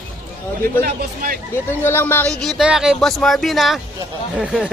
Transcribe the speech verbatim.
Oh, dito, dito nyo lang makikita yan kay Boss Marvin ha.